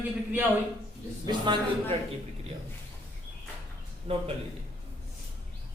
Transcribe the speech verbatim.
की प्रक्रिया हुई, विस्मांकीकरण की प्रक्रिया हुई। नोट कर लीजिए।